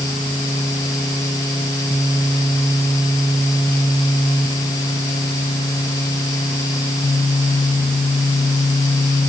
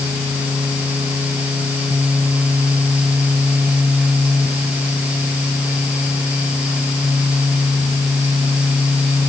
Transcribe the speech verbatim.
(no speech)